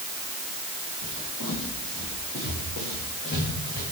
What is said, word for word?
(no speech)